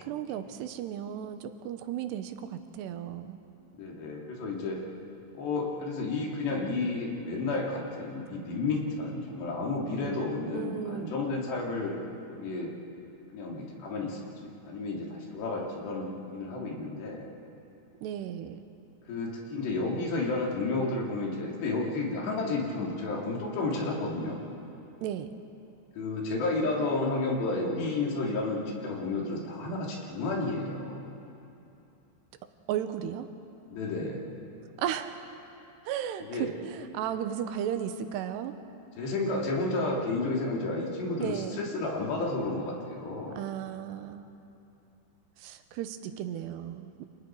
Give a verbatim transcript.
그런 게 없으시면 조금 고민되실 것 같아요. 네네. 그래서 이제 어 그래서 이 그냥 이 맨날 같은 이 밋밋한 정말 아무 미래도 없는 음. 안정된 삶을 위해 그냥 이제 가만히 있을지 아니면 이제 다시 돌아갈지 이런 고민을 하고 있는데 네. 그 특히 인제 여기서 일하는 동료들을 보면 이제 근데 여기 한 가지 좀 제가 공통점을 찾았거든요. 네. 그 제가 일하던 환경보다 여기서 일하는 직장 동료들은 다 하나같이 동안이에요. 얼굴이요? 네네. 이게 그 아 그 무슨 관련이 있을까요? 제 생각 제 혼자 개인적인 생각이지만 이 친구들은 네. 스트레스를 안 받아서 그런 것 같아요. 아. 그럴 수도 있겠네요.